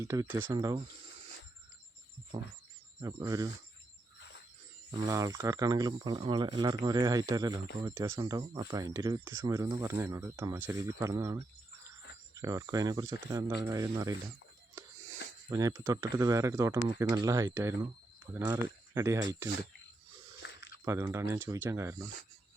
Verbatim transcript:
വ്യത്യാസം ഉണ്ടാവും. അപ്പോൾ ഒരു നമ്മളെ ആൾക്കാർക്കാണെങ്കിലും എല്ലാവർക്കും ഒരേ ഹൈറ്റ് അല്ലല്ലോ, അപ്പോൾ വ്യത്യാസം ഉണ്ടാവും. അപ്പോൾ അതിൻ്റെ ഒരു വ്യത്യാസം വരുമെന്ന് പറഞ്ഞു എന്നോട്, തമാശ രീതിയിൽ പറഞ്ഞതാണ്. പക്ഷേ അവർക്കും അതിനെക്കുറിച്ച് അത്ര എന്താ കാര്യമൊന്നും അറിയില്ല. അപ്പോൾ ഞാൻ ഇപ്പോൾ തൊട്ടടുത്ത് വേറെ ഒരു തോട്ടം നോക്കി, നല്ല ഹൈറ്റായിരുന്നു, പതിനാറ് അടി ഹൈറ്റ് ഉണ്ട്. അപ്പോൾ അതുകൊണ്ടാണ് ഞാൻ ചോദിക്കാൻ കാരണം.